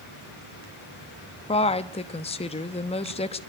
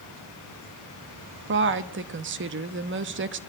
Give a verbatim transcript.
Pride they consider the most ex